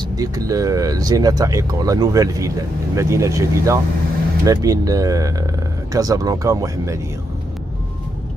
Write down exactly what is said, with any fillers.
ديك زينتا ايكو لا نوفيل فيل المدينه الجديده ما بين كازابلانكا ومحمديه.